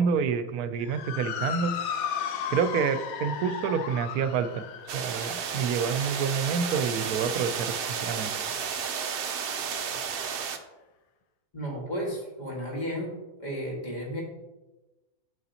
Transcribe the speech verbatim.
y de como de seguirme especializando, creo que es justo lo que me hacía falta. O sea, me llegó en un muy buen momento y lo voy a aprovechar sinceramente. No, pues suena bien, eh, tienes bien